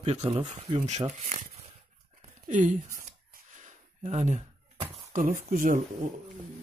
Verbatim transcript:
bir kılıf, yumuşak, iyi. Yani kılıf güzel.